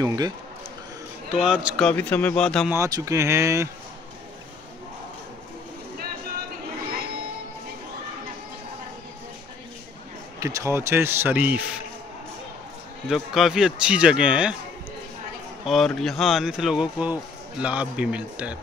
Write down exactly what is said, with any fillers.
होंगे। तो आज काफ़ी समय बाद हम आ चुके हैं किछौछे शरीफ, जो काफ़ी अच्छी जगह है और यहाँ आने से लोगों को लाभ भी मिलता है।